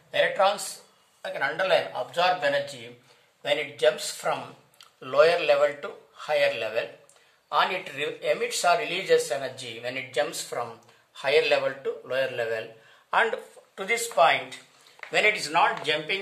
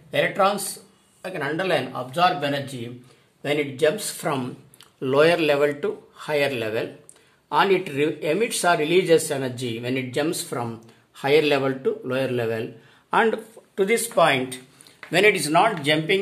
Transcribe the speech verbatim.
Electrons, I can underline, absorb energy when it jumps from lower level to higher level, and it emits or releases energy when it jumps from higher level to lower level. And to this point, when it is not jumping